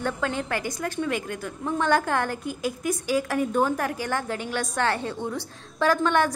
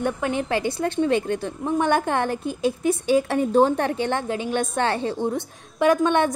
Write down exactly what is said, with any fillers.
Paneer patties Lakshmi बेकरीतून। मग मला कळालं की एकतीस एक आणि दोन तारखेला गडिंग्लजचा आहे उरूस। परत मला